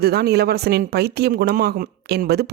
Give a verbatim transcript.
இதுதான் இளவரசனின் பைத்தியம் குணமாகும் என்பது